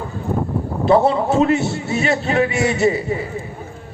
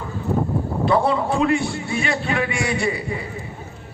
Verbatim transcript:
তখন পুলিশ নিজে তুলে নিয়ে যে